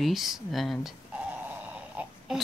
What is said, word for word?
and